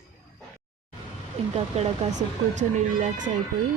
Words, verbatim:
ఇంకా అక్కడ కాసేపు కూర్చొని రిలాక్స్ అయిపోయి